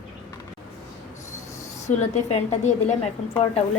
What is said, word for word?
চুলাতে ফ্যানটা দিয়ে দিলাম। এখন পরোটাগুলো